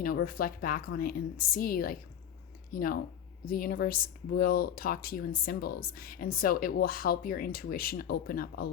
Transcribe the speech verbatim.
you know, reflect back on it and see, like, you know, the universe will talk to you in symbols. And so it will help your intuition open up a